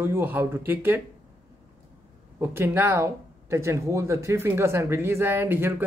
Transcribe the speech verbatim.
show you how to take it. Okay, now touch and hold the three fingers and release, and here you can